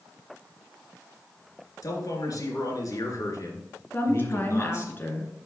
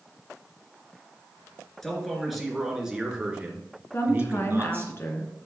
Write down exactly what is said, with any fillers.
Telephone receiver on his ear hurt him, and he could Sometime not. after